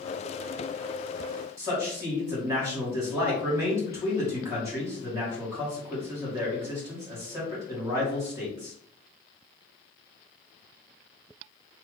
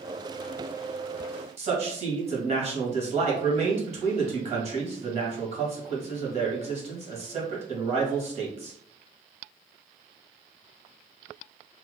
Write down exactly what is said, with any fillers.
Such seeds of national dislike remained between the two countries, the natural consequences of their existence as separate and rival states.